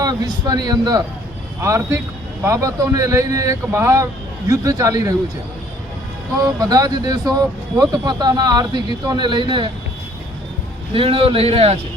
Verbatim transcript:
વિશ્વની અંદર આર્થિક બાબતોને લઈને એક મહાયુદ્ધ ચાલી રહ્યું છે, તો બધા જ દેશો પોતપોતાના આર્થિક હિતોને લઈને નિર્ણયો લઈ રહ્યા છે।